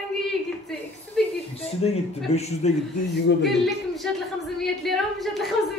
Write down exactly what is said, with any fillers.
Hangi gitti? İkisi de gitti. İkisi de gitti. beş yüz de gitti. Yugo da gitti. قال لك مشات ل خمسمية ليرة ومشات ل خمسمية